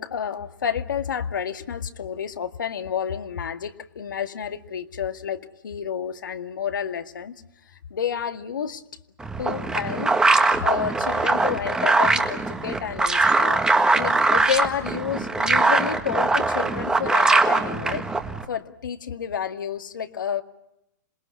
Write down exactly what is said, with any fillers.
Uh, fairy tales are traditional stories often involving magic, imaginary creatures like heroes, and moral lessons. They are used to help uh, children to entertain, educate, and inspire. Like they are used usually told to children for entertainment, like for teaching the values, like uh,